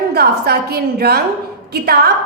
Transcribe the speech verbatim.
गाफसा किन रंग किताब